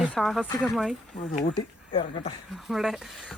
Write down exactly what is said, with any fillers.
സാഹസികമായി നമ്മുടെ